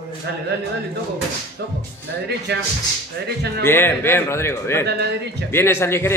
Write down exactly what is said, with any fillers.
Dale, dale, dale, toco, toco. La derecha, la derecha. No bien, bien, Rodrigo, bien. La derecha. Bien esa ligereza.